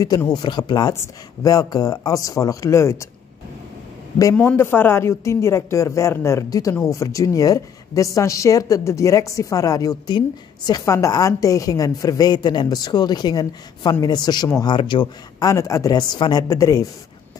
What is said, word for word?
Buitenhofer geplaatst, welke als volgt luidt. Bij monde van Radio tien-directeur Werner Dutenhofer junior distancieert de directie van Radio tien zich van de aantijgingen, verwijten en beschuldigingen van minister Shomon Hardjo aan het adres van het bedrijf.